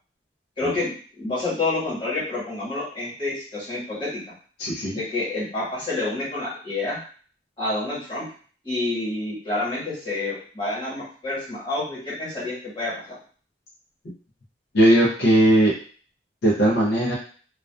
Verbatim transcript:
Creo que va a ser todo lo contrario, pero pongámoslo en esta situación hipotética, sí, sí. de que el Papa se le une con la idea a Donald Trump y claramente se va a ganar más fuerza, más auge. ¿Qué pensarías que pueda pasar? Yo digo que de tal manera